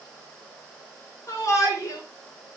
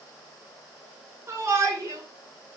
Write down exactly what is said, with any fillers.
How are you?